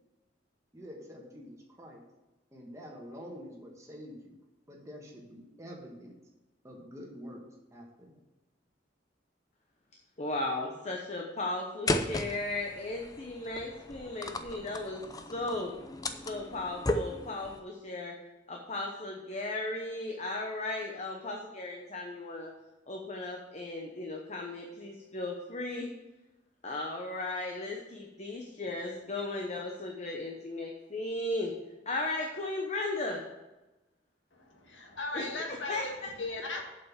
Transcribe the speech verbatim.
You accept Jesus Christ, and that alone is what saves you. But there should be evidence of good works after that. Wow, such a powerful share. Auntie Maxine, Maxine, that was so, so powerful, powerful share. Apostle Gary, all right, um, Apostle Gary, anytime you want to open up and, you know, comment, please feel free. All right, let's keep these shares going. That was so good, Auntie Maxine. All right, Queen Brenda. All right, let's start again.